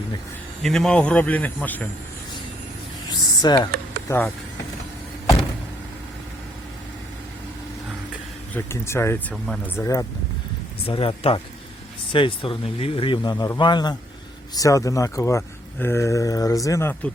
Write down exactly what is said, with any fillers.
І нема огроблених машин. Все. Так. Так. Вже кінчається в мене заряд. Заряд. Так. З цієї сторони рівна, нормальна. Вся одинакова е, резина. Тут